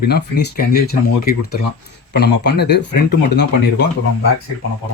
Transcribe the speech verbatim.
அப்படின்னா ஃபினிஷ் கேண்டிலே வச்சு நம்ம ஓகே கொடுத்துடலாம். இப்போ நம்ம பண்ணது ஃப்ரண்ட் மட்டும் தான் பண்ணியிருக்கோம். இப்போ நம்ம பேக் சைடு பண்ண போகிறோம்.